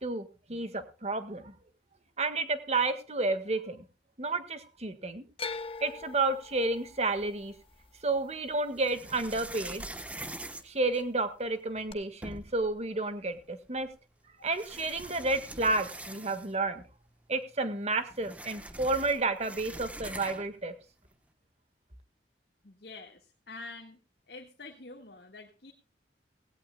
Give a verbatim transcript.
to he's a problem. And it applies to everything, not just cheating. It's about sharing salaries so we don't get underpaid, sharing doctor recommendations so we don't get dismissed, and sharing the red flags we have learned. It's a massive and formal database of survival tips. Yes, and it's the humor that keeps